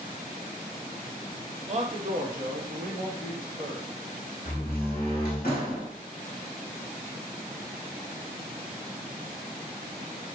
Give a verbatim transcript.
Lock the door, Joe, and we won't be disturbed.